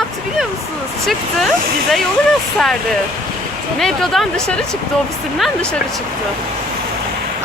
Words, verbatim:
yaptı biliyor musunuz? Çıktı, bize yolu gösterdi. Metrodan dışarı çıktı, ofisinden dışarı çıktı.